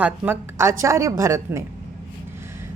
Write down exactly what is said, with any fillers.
आत्मक आचार्य भरत ने